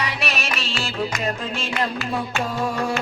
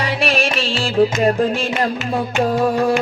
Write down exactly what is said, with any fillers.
నీవు ప్రభుని నమ్ముకో.